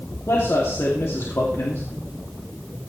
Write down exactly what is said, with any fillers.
Bless us, said Missus Clumpkins.